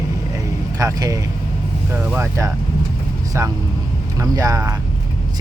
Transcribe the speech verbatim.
ไอ้คาเคก็ว่าจะสั่งน้ำยา